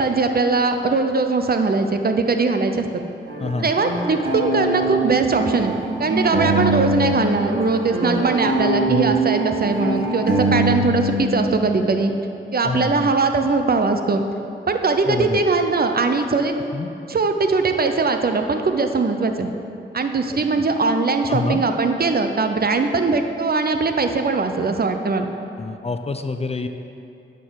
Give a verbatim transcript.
जे आपल्याला रोज रोज असं घालायचे कधी कधी घालायचे असतात तेव्हा थ्रिफ्टिंग करणं खूप बेस्ट ऑप्शन आहे कारण ते कपडे आपण रोज नाही घालणार रोज दिसणार पण नाही आपल्याला की हे असं आहे तसं आहे म्हणून किंवा त्याचा पॅटर्न थोडा चुकीचा असतो कधी कधी किंवा आपल्याला हवा तसा हवा असतो पण कधी कधी ते घालणं आणि थोडे छोटे छोटे पैसे वाचवणं पण खूप जास्त महत्त्वाचं आहे आणि दुसरी म्हणजे ऑनलाईन शॉपिंग आपण केलं तर ब्रँड पण भेटतो आणि आपले पैसे पण वाचतात असं वाटतं मला ऑफर्स वगैरे